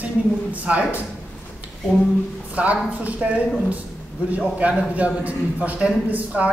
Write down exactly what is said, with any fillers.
zehn Minuten Zeit, um Fragen zu stellen, und würde ich auch gerne wieder mit Verständnisfragen